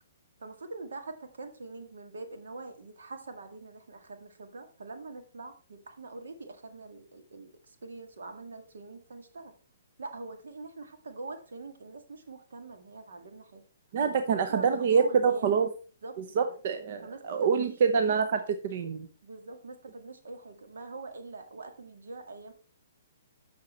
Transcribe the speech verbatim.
فالمفروض ان ده حتى كان تريننج من باب ان هو يتحسب علينا ان احنا اخدنا خبره، فلما نطلع يبقى احنا اوريدي اخدنا الاكسبيرينس وعملنا التريننج فنشتغل. لا هو تلاقي ان احنا حتى جوه التريننج الناس مش مهتمه ان هي تعلمنا حاجه. لا ده كان اخدان غياب كده وخلاص. بالظبط، اقول كده ان انا خدت تريننج. بالظبط، ما استفدناش اي حاجه، ما هو الا وقت بيضيع ايام